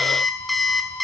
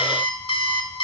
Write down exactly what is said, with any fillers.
(no speech)